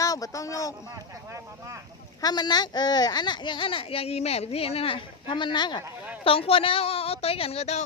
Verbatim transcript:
เก้าบ่ต้องโยกถ้ามันนักเอออันน่ะอย่างอันน่ะอย่างอีแม่พี่นั่นน่ะถ้ามันนักอ่ะสองคนเอาเอาเอาตัวกันก็เจ้า